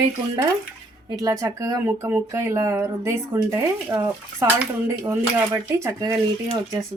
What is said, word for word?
వేయకుండా ఇట్లా చక్కగా ముక్క ముక్క ఇలా రుద్దేసుకుంటే సాల్ట్ ఉంది ఉంది కాబట్టి చక్కగా నీట్గా వచ్చేస్తుంది.